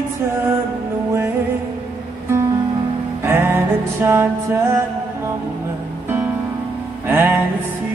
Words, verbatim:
Turn away, and a enchanted moment, and it's you.